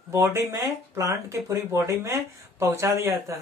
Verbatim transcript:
Body में, plant के पूरी बॉडी में पहुंचा दिया जाता है।